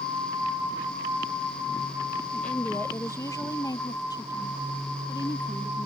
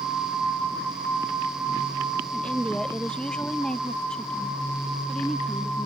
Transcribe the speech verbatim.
In India, it is usually made with chicken, but any kind of meat.